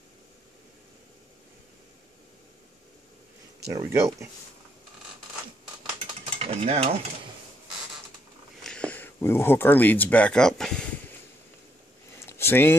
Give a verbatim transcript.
There we go. And now we will hook our leads back up. Same